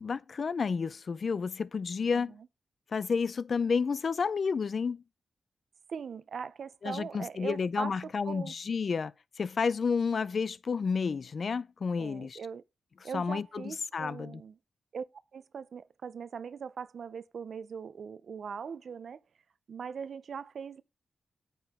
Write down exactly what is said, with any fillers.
Bacana isso, viu. Você podia Uhum. fazer isso também com seus amigos, hein. Sim, a Você acha que questão não é seria eu legal faço marcar um com dia? Você faz uma vez por mês, né, com É, eles, eu e com eu sua já mãe todo fiz sábado. com eu já fiz com as mi com as minhas amigas, eu faço uma vez por mês o o o áudio, né, mas a gente já fez